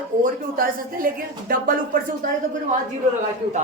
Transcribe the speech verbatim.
और भी उतार सकते, लेकिन डबल ऊपर से उतारे तो फिर वहां जीरो लगा के उतार